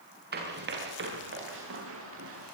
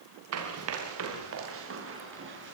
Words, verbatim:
(no speech)